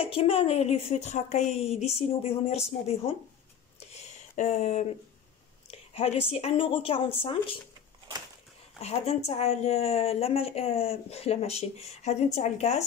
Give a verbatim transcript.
كيما لي فوتر هكا يديسينو بهم يرسموا بهم. أه هادو سي واحد يورو خمسة وأربعين. هذا نتاع لا لا ماشين، هادو نتاع الغاز